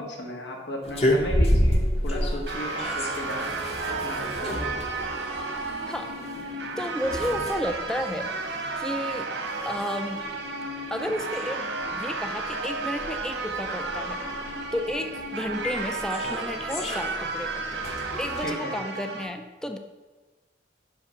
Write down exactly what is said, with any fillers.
समय है, आप अपना जी। समय लीजिए, थोड़ा सोचिए फिर उसके बाद अपना करिए। हाँ, तो मुझे ऐसा लगता है कि अम, अगर उसने एक ये कहा कि एक मिनट में एक टुकड़ा पड़ता है, तो एक घंटे में साठ मिनट है और सात टुकड़े। एक बजे ठीक वो है। काम करने आए, तो